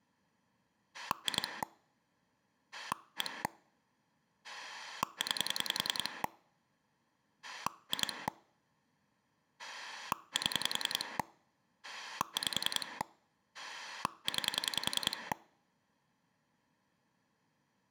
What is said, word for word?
(no speech)